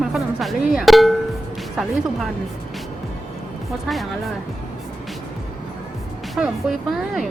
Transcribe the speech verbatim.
มันขนมสาลี่อ่ะสาลี่สุพรรณรสชาติอย่างนั้นเลยขนมปุยฝ้าย